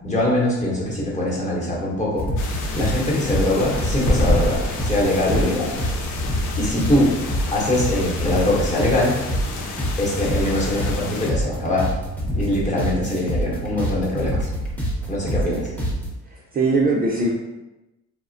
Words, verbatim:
Yo al menos pienso que si te pones a analizarlo un poco, la gente que se droga siempre se va a drogar, sea legal o ilegal. Y si tú haces eh, que la droga sea legal, es que el negocio de narcotráfico ya se va a acabar y literalmente se eliminarían un montón de problemas. No sé qué opinas. Sí, yo creo que sí.